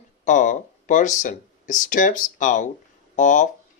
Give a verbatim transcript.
a person steps out of